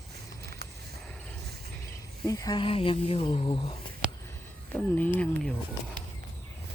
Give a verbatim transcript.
นี่ค่ะยังอยู่ต้นนี้ยังอยู่